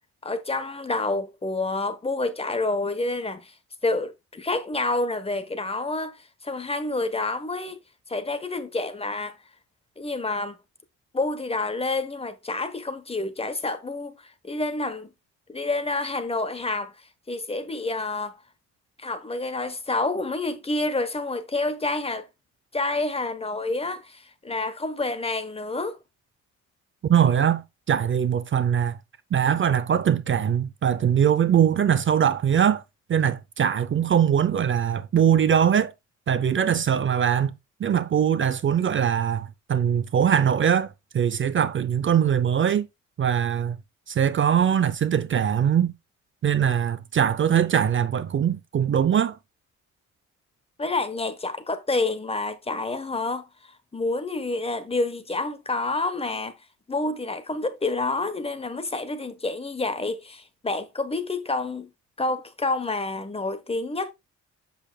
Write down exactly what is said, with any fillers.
ở trong đầu của Bu và Trải rồi, cho nên là sự khác nhau là về cái đó á. Xong rồi hai người đó mới xảy ra cái tình trạng mà cái gì mà Bu thì đòi lên nhưng mà Trái thì không chịu. Trái sợ Bu đi lên làm đi lên ờ, Hà Nội học thì sẽ bị ờ, học mấy cái nói xấu của mấy người kia, rồi xong rồi theo trai Hà trai Hà Nội á là không về nàng nữa. Đúng rồi á, Trải thì một phần là đã gọi là có tình cảm và tình yêu với Bu rất là sâu đậm ấy á, nên là Trải cũng không muốn gọi là Bu đi đâu hết, tại vì rất là sợ mà bạn. Nếu mà Bu đã xuống gọi là thành phố Hà Nội á thì sẽ gặp được những con người mới và sẽ có nảy sinh tình cảm, nên là Trải tôi thấy Trải làm vậy cũng cũng đúng á. Với lại nhà Trải có tiền mà Trải hả, muốn thì là điều gì chả không có, mà Bu thì lại không thích điều đó cho nên là mới xảy ra tình trạng như vậy. Bạn có biết cái câu câu cái câu mà nổi tiếng nhất